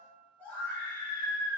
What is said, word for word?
(no speech)